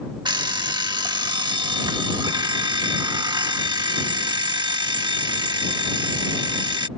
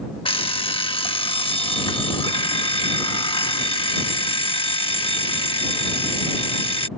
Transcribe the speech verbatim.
(no speech)